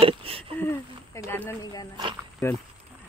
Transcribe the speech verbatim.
Gaganon, gaganon. Yan.